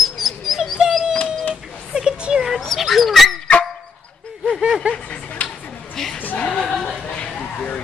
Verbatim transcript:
Hi, Kitty! Look at you, how cute you are!